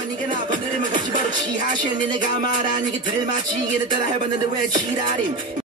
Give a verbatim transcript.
네가 나쁜 들으면 같이 바로 취하실 니네가 말한 이게 들맞지 얘네 따라 해봤는데 왜 지랄임